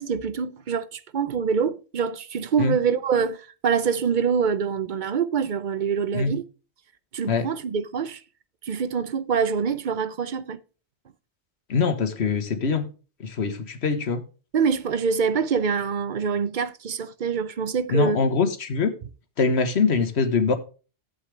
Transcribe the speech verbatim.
c'est plutôt, genre, tu prends ton vélo, genre, tu, tu trouves le Hmm. vélo, euh, enfin, la station de vélo euh, dans, dans la rue, quoi, genre, euh, les vélos de la Hmm. ville. Tu le prends, Ouais. tu le décroches, tu fais ton tour pour la journée, tu le raccroches après. Non, parce que c'est payant. Il faut, il faut que tu payes, tu vois. Oui, mais je, je savais pas qu'il y avait un, genre, une carte qui sortait, genre, je pensais Non, que... en gros, si tu veux, t'as une machine, t'as une espèce de banc.